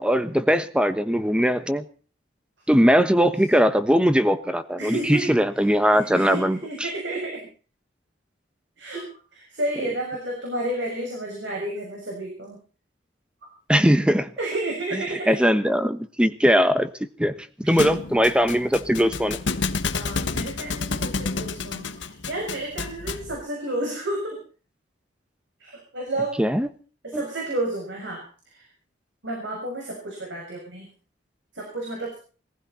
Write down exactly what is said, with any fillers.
और the best part, जब हम लोग घूमने आते हैं तो मैं उसे वॉक नहीं कराता, वो मुझे वॉक कराता है, मुझे खींच के ले आता है कि हाँ चलना है बंद को। सही है ना, मतलब तुम्हारी वैल्यू समझ में आ रही है घर में सभी को। ऐसा नहीं- ठीक है यार, ठीक है। तुम बताओ, तुम्हारी फैमिली में सबसे क्लोज कौन है? हाँ, मेरे फैमिली में सबसे क्लोज कौन है? यार मेरे फैमिली में सबसे क्लोज मतलब क्या है? सबसे क्लोज हूँ मैं, हाँ। मैं माँ को मैं सब कुछ बताती हूँ अपनी, सब कुछ मतलब